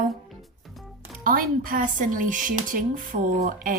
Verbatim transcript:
I'm personally shooting for a